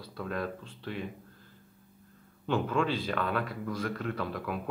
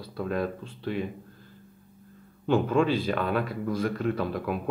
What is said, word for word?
оставляют пустые, ну, прорези, а она как бы в закрытом таком